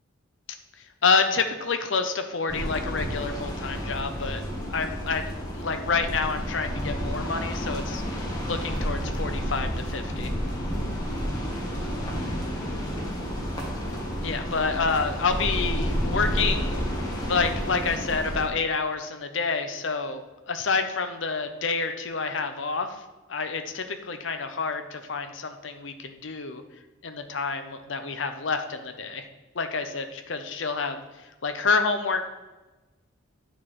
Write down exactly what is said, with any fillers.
Uh, typically close to forty, like a regular full-time job, but I'm, I, like right now I'm trying to get more money, so it's looking towards forty-five to fifty. Yeah, but uh, I'll be working, like like I said, about eight hours in the day, so aside from the day or two I have off, I, it's typically kind of hard to find something we could do in the time that we have left in the day. Like I said, because she'll have, like, her homework